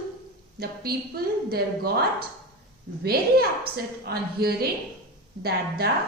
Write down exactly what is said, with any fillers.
the people there got very upset on hearing that the